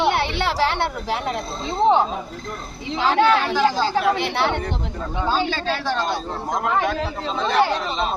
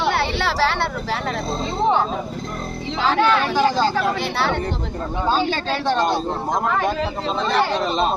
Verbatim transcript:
ಇಲ್ಲ banner banner ಅದು ಇವು ನಾನು